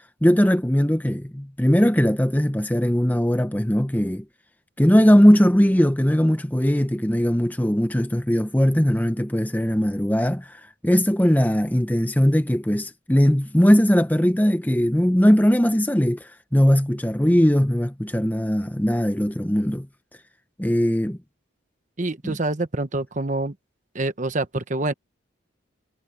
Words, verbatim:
Yo te recomiendo que, primero que la trates de pasear en una hora, pues, ¿no? Que, que no haya mucho ruido, que no haya mucho cohete, que no haya mucho, mucho de estos ruidos fuertes, normalmente puede ser en la madrugada. Esto con la intención de que, pues, le muestres a la perrita de que no, no hay problema si sale. No va a escuchar ruidos, no va a escuchar nada, nada del otro mundo. Eh, Y tú sabes de pronto cómo, eh, o sea, porque bueno.